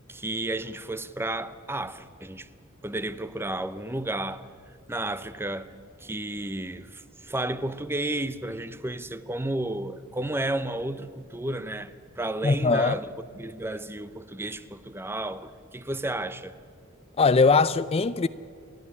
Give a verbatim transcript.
que a gente fosse para a África. A gente poderia procurar algum lugar na África que fale português, para a gente conhecer como, como é uma outra cultura, né? Para além da, do português do Brasil, português de Portugal. O que que você acha? Olha, eu acho incrível.